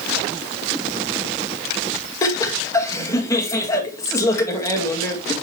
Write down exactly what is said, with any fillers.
Just looking around wondering.